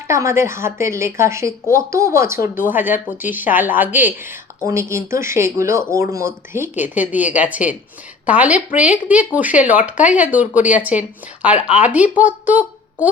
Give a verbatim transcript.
আমাদের হাতের লেখা, সে কত বছর দু হাজার পঁচিশ সাল আগে উনি কিন্তু সেগুলো ওর মধ্যেই গেঁথে দিয়ে গেছেন। তাহলে প্রেক দিয়ে কুশে লটকাইয়া দূর করিয়াছেন। আর আধিপত্য